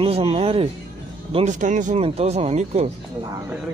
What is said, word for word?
Esa madre, ¿dónde están esos mentados abanicos? La verga.